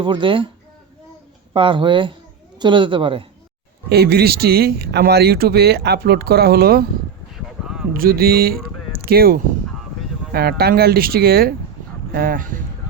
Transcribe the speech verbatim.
উপর দিয়ে পার হয়ে চলে যেতে পারে। এই ব্রিজটি আমার ইউটিউবে আপলোড করা হলো। যদি কেউ টাঙ্গাইল ডিস্ট্রিক্টের